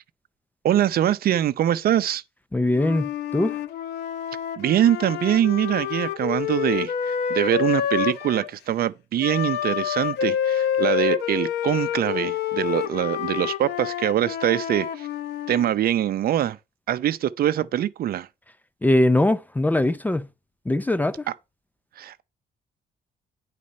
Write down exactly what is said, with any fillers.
Hola Sebastián, ¿cómo estás? Muy bien, ¿tú? Bien, también, mira, aquí acabando de, de ver una película que estaba bien interesante, la de El Cónclave de, lo- la- de los papas, que ahora está este tema bien en moda. ¿Has visto tú esa película? Eh, no, no la he visto. ¿De qué se trata? Ah,